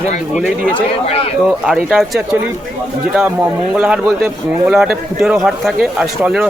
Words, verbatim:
বলেই দিয়েছে তো। আর এটা হচ্ছে অ্যাকচুয়ালি যেটা মঙ্গলাহাট বলতে মঙ্গলাহাটে ফুটেরও হাট থাকে আর স্টলেরও